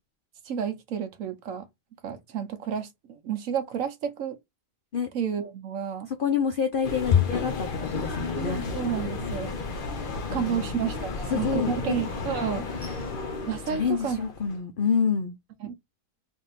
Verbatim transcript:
土が生きてるというか、なんかちゃんと暮らし、虫が暮らしていくっね、ていうのが、そこにも生態系が出来上がったってことですもんね。そうなんですよ。感動しました。すごい、本当に。うん。野菜とかの、うん。